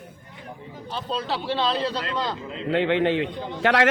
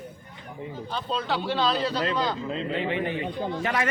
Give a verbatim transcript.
ਆ ਪੁਲ ਟੱਪ ਕੇ ਨਾਲ ਹੀ ਆ ਸਕਦਾ। ਨਹੀਂ ਬਈ ਨਹੀਂ ਚੱਲ